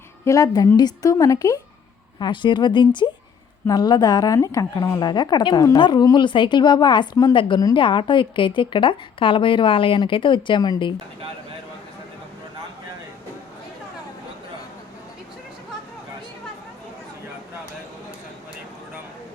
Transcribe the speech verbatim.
ఇలా దండిస్తూ మనకి ఆశీర్వదించి నల్ల దారాన్ని కంకణంలాగా కడతారు. ఉన్న రూములు సైకిల్ బాబా ఆశ్రమం దగ్గర నుండి ఆటో ఎక్కైతే ఇక్కడ కాలభైరవ ఆలయానికి అయితే వచ్చామండి.